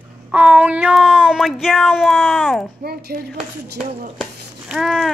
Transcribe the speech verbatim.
Oh no, my yellow! Mom, Taylor, go to jail. Mm.